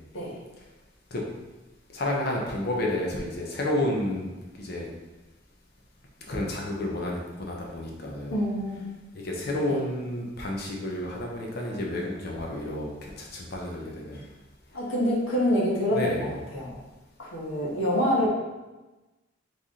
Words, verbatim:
네. 그 사람이 하는 방법에 대해서 이제 새로운 이제 그런 자극을 원하는, 원하다 보니까는 음. 이게 새로운 방식을 하다 보니까 이제 외국 영화로 이렇게 차츰 빠져들게 되는. 아 근데 그런 얘기 들었던 네. 것 같아요. 그 영화를